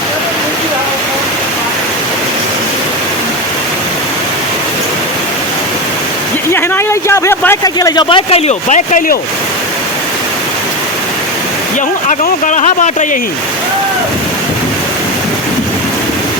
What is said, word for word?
यहाँ नहीं जाओ भैया, बाइक का के ले जाओ, बाइक का लियो, बाइक का लियो। यहूँ आगाँ गढ़ा बाट यही